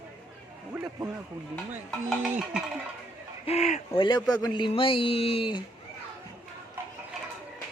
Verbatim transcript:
Wala pa nga akong lima eh. Wala pa akong lima eh.